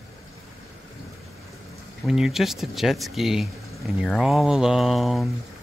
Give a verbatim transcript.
When you're just a jet ski and you're all alone